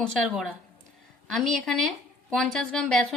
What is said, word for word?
মোচার বড়া। আমি এখানে পঞ্চাশ গ্রাম বেসন